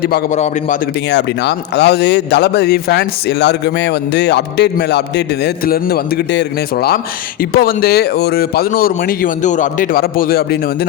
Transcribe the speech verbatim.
பார்க்க போகிறோம் அப்படின்னு பார்த்துக்கிட்டிங்க அப்படின்னா, அதாவது தளபதி ஃபேன்ஸ் எல்லாருக்குமே வந்து அப்டேட் மேலே அப்டேட் நேரத்துலேருந்து வந்துக்கிட்டே இருக்குன்னே சொல்லலாம். இப்போ வந்து ஒரு பதினோரு மணிக்கு வந்து ஒரு அப்டேட் வரப்போகுது அப்படின்னு வந்து